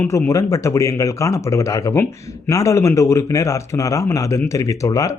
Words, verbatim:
மூன்று முரண்பட்ட விடயங்கள் காணப்படுவதாகவும் நாடாளுமன்ற உறுப்பினர் அர்ச்சுனா ராமநாதன் தெரிவித்துள்ளார்.